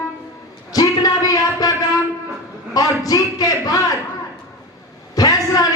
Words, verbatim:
जीतना भी आपका काम और जीत के बाद फैसला